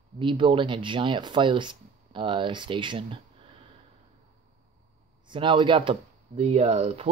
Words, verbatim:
me building a giant fire uh, station. So now we got the the uh,